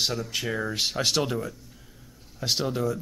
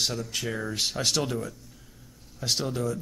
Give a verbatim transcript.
set up chairs. I still do it. I still do it.